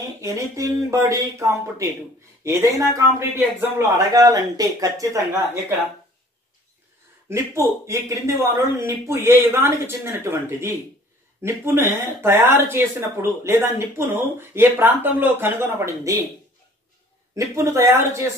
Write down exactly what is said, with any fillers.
anything బడి competitive, ఏదైనా competitive exam లో అడగాలంటే ఖచ్చితంగా ఇక్కడ నిప్పు ఈ క్రింది వారిలో నిప్పు ఏ యుగానికి చెందినటువంటిది, నిప్పును తయారు చేసినప్పుడు లేదా నిప్పును ఏ ప్రాంతంలో కనుగొనబడింది, నిప్పును తయారు చేసిన